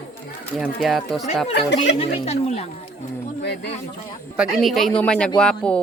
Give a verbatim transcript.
Yan, piatos tapos. Iniwitan mo lang. Hmm. Pwede. Pag ini kainuman niya, gwapo.